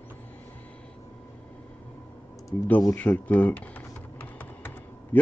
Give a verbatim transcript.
Double check that.